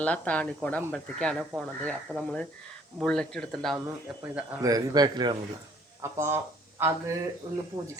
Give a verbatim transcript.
അല്ല താണിക്കോട് അമ്പലത്തേക്കാണ് പോണത്. അപ്പോൾ നമ്മൾ ബുള്ളറ്റ് എടുത്തിട്ടുണ്ടാവുന്നു. അപ്പോൾ ഇതാ അപ്പോൾ അത് ഒന്ന് പൂജിക്കണം.